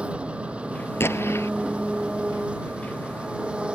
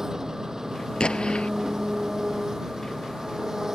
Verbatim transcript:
(no speech)